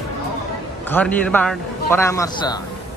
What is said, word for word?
घर निर्माण परामर्श